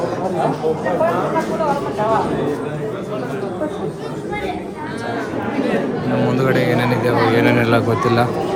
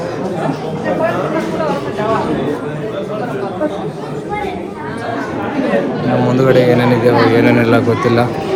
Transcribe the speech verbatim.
ನಮ್ಮ ಮುಂದುಗಡೆ ಏನೇನಿದೆ ಏನೇನೆಲ್ಲ ಗೊತ್ತಿಲ್ಲ.